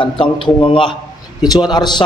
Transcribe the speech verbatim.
kan kang thung anga ti chuan ar